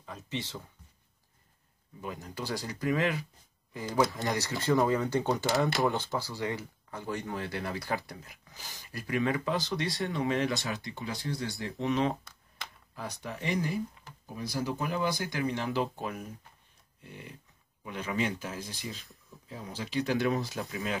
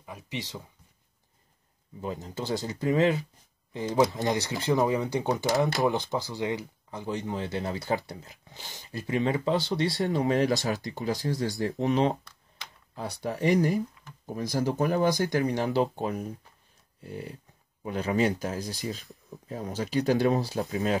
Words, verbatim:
al piso. Bueno, entonces el primer, eh, bueno, en la descripción obviamente encontrarán todos los pasos del algoritmo de, de Navier-Hartenberg. El primer paso dice: numere las articulaciones desde uno hasta n, comenzando con la base y terminando con, eh, con la herramienta. Es decir, veamos, aquí tendremos la primera